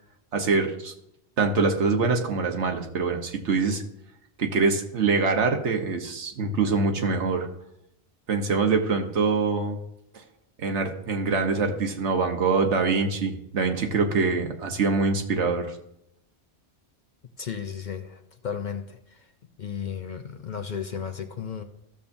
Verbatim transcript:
hacer tanto las cosas buenas como las malas. Pero bueno, si tú dices que quieres legar arte, es incluso mucho mejor. Pensemos de pronto en, ar- en grandes artistas, no, Van Gogh, Da Vinci. Da Vinci creo que ha sido muy inspirador. Sí, sí, sí, totalmente. Y no sé, se me hace como